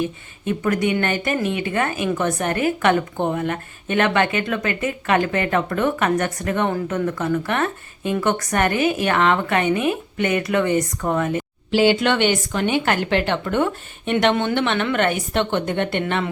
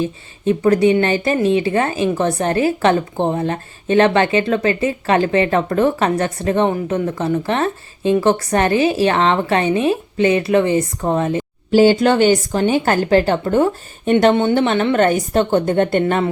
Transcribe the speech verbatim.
ఇప్పుడు దీన్ని అయితే నీట్గా ఇంకోసారి కలుపుకోవాలి. ఇలా బకెట్లో పెట్టి కలిపేటప్పుడు కంజక్స్డ్గా ఉంటుంది కనుక ఇంకొకసారి ఈ ఆవకాయని ప్లేట్లో వేసుకోవాలి. ప్లేట్లో వేసుకొని కలిపేటప్పుడు ఇంతకుముందు మనం రైస్తో కొద్దిగా తిన్నాం